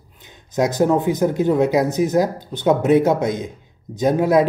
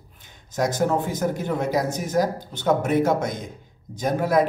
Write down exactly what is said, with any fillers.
Section officer की जो vacancies है उसका ब्रेकअप है ये। जनरल